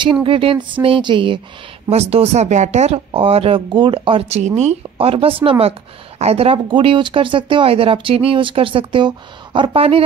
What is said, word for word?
Ingredients नहीं चाहिए, बस डोसा बैटर और गुड़ और चीनी और बस नमक। इधर आप गुड़ यूज कर सकते हो, इधर आप चीनी यूज कर सकते हो और पानी